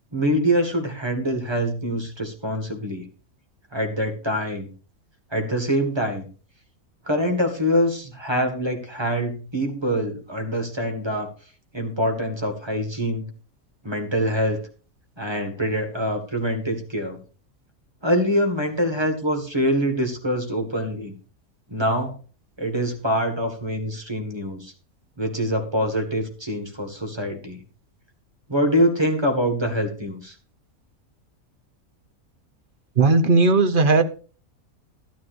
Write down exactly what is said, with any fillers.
Media should handle health news responsibly. At that time, at the same time, current affairs have like helped people understand the importance of hygiene, mental health, and pre- uh, preventive care. Earlier, mental health was rarely discussed openly. Now, it is part of mainstream news, which is a positive change for society. What do you think about the health news? Health news has